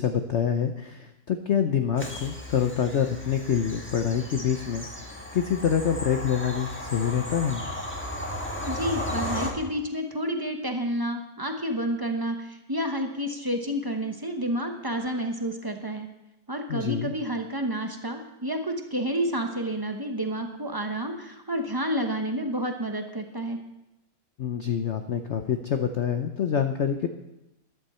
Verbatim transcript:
ऐसा बताया है। तो क्या दिमाग को तरोताज़ा रखने के लिए पढ़ाई के बीच में किसी तरह का ब्रेक लेना भी सही रहता है? जी, पढ़ाई के बीच में थोड़ी देर टहलना, आंखें बंद करना या हल्की स्ट्रेचिंग करने से दिमाग ताज़ा महसूस करता है। और जी। कभी-कभी हल्का नाश्ता या कुछ गहरी सांसें लेना भी दिमाग को आराम और ध्यान लगाने में बहुत मदद करता है। जी, आपने काफ़ी अच्छा बताया है, तो जानकारी के